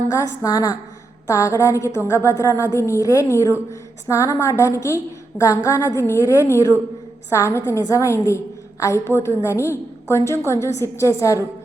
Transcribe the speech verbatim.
గంగా స్నాన. తాగడానికి తుంగభద్ర నది నీరే నీరు, స్నానమాడడానికి గంగానది నీరే నీరు. సామెత నిజమైంది. అయిపోతుందని కొంచెం కొంచెం సిప్ చేశారు.